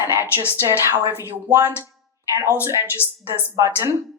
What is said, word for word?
and adjust it however you want, and also adjust this button